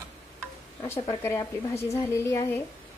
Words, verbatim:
अशा प्रकारे आपली भाजी झालेली आहे.